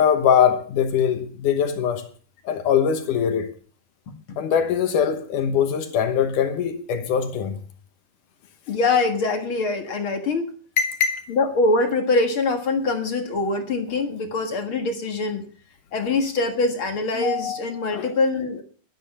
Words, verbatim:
a bar they feel they just must and always clear it. And that is a self-imposed standard can be exhausting. Yeah, exactly. I- And I think the over preparation often comes with overthinking because every decision, every step is analyzed in multiple